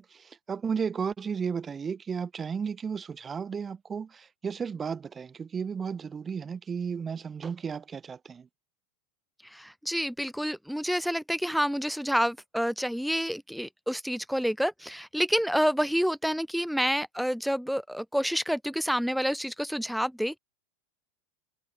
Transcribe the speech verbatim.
आप मुझे एक और चीज़ ये बताइए कि आप चाहेंगे कि वो सुझाव दें आपको या सिर्फ़ बात बताएँ? क्योंकि ये भी बहुत ज़रूरी है ना कि मैं समझूँ कि आप क्या चाहते हैं। जी, बिल्कुल, मुझे ऐसा लगता है कि हाँ, मुझे सुझाव अ, चाहिए कि उस चीज़ को लेकर। लेकिन अ, वही होता है ना कि मैं अ, जब अ, कोशिश करती हूँ कि सामने वाला उस चीज़ को सुझाव दे,